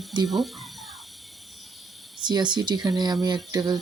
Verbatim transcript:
দিব। Chia seed এখানে আমি এক টেবিল